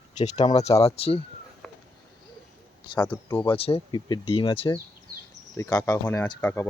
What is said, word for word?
চেষ্টা আমরা চালাচ্ছি। ছাতুর টোপ আছে, পিঁপড়ের ডিম আছে। এই কাকা ওখানে আছে, কাকা